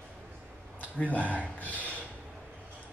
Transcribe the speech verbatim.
Relax.